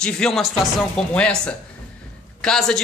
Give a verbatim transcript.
de ver uma situação como essa. Casa de